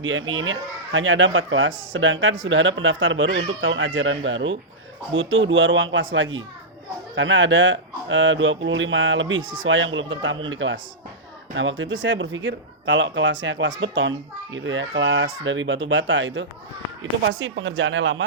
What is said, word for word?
Di M I ini hanya ada empat kelas, sedangkan sudah ada pendaftar baru untuk tahun ajaran baru, butuh dua ruang kelas lagi. Karena ada e, dua puluh lima lebih siswa yang belum tertampung di kelas. Nah, waktu itu saya berpikir kalau kelasnya kelas beton gitu ya, kelas dari batu bata itu, itu pasti pengerjaannya lama,